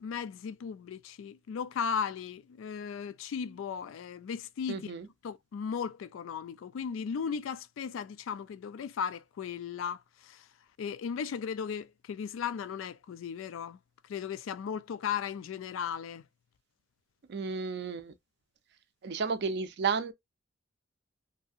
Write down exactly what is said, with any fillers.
mezzi pubblici, locali, eh, cibo, eh, vestiti, è Mhm. tutto molto economico. Quindi l'unica spesa, diciamo, che dovrei fare è quella. E invece credo che, che l'Islanda non è così, vero? Credo che sia molto cara in generale. Mm, diciamo che l'Islanda